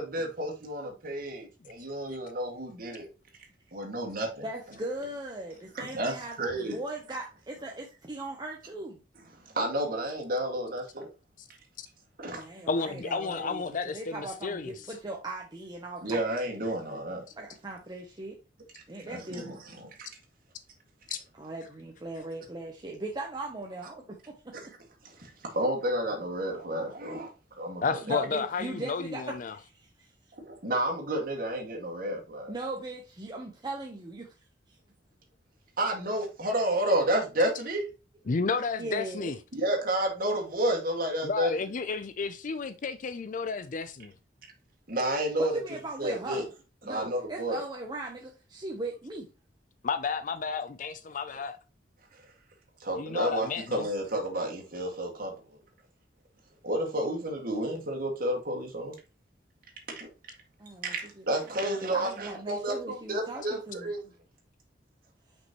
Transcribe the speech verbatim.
They'll post you on a page and you don't even know who did it or know nothing. That's good. The same That's thing crazy. Boys got it's a it's tea on her too. I know, but I ain't downloading that shit. I, I want, I want, I want that to stay mysterious. Put your I D and all that. Yeah, I ain't doing all that. I got time for that shit. Ain't that is all that green flag, red flag shit. Bitch, I know I'm on there. I don't think I got no red flag. That's fucked up. How you, you know you on now? Nah, I'm a good nigga. I ain't getting no red flag. No, bitch. You, I'm telling you. you. I know. Hold on, hold on. That's Destiny? You know that's yeah. Destiny. Yeah, cause I know the voice. I'm like, that's right. Destiny. If, you, if, if she with K K, you know that's Destiny. Nah, I ain't know what that. If I'm with her? No, I know the it's voice. The other way around, nigga. She with me. My bad, my bad. Gangster, my bad. Talking, you know what I meant. You come here and talk about you feel so comfortable. What the fuck we finna do? We ain't finna go tell the police on them. That's crazy. Though. I don't know. That's crazy.